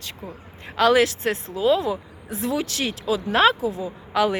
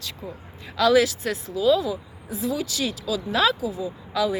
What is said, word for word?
Але ж це слово звучить однаково, але